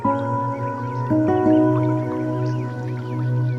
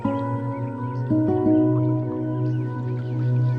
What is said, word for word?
(no speech)